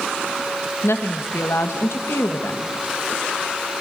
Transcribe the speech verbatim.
Nothing must be allowed to interfere with them.